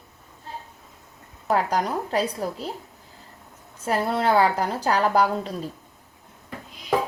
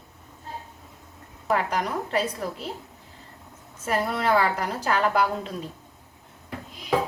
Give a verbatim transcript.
వాడతాను రైస్లోకి, శనగ నూనె వాడతాను, చాలా బాగుంటుంది.